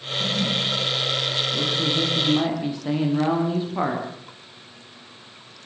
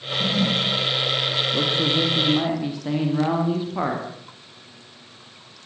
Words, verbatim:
Looks as if he might be staying around these parts.